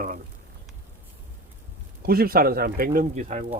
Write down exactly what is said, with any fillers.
구십 살은 사람 백 넘기 살고